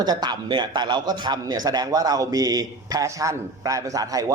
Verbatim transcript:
จะต่ำเนี่ยแต่เราก็ทำเนี่ยแสดงว่าเรามีแพชชั่นแปลภาษาไทยว่า